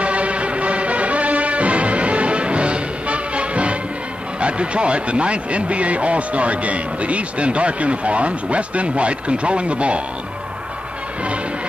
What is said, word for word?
At Detroit, the ninth N B A All-Star Game. The East in dark uniforms, West in white controlling the ball.